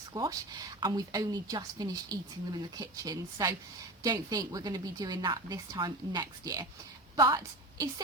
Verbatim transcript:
squash, and we've only just finished eating them in the kitchen, so don't think we're going to be doing that this time next year. But if